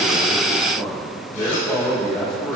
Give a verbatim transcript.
Therefore, the aspiration